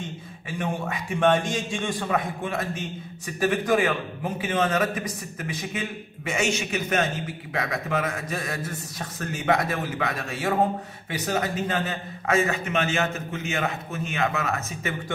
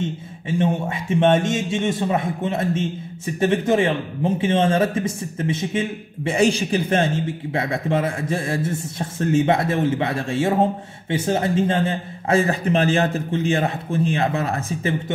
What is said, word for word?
انه احتماليه جلوسهم راح يكون عندي ستة فيكتوريال، ممكن وانا ارتب الستة بشكل باي شكل ثاني باعتبار اجلس الشخص اللي بعده واللي بعده اغيرهم، فيصير عندي هنا عدد الاحتماليات الكليه راح تكون هي عباره عن ستة فيكتوريال.